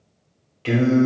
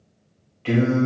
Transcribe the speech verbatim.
Do